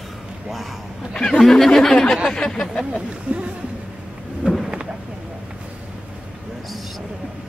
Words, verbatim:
Wow. Yes.